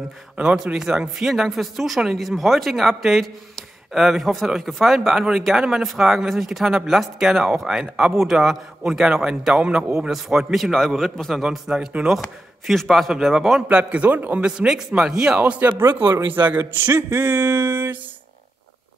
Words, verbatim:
Ansonsten würde ich sagen, vielen Dank fürs Zuschauen in diesem heutigen Update. Ich hoffe, es hat euch gefallen. Beantwortet gerne meine Fragen. Wenn ihr es nicht getan habt, lasst gerne auch ein Abo da und gerne auch einen Daumen nach oben. Das freut mich und den Algorithmus. Und ansonsten sage ich nur noch viel Spaß beim selber bauen. Bleibt gesund und bis zum nächsten Mal hier aus der Brickworld. Und ich sage Tschüss.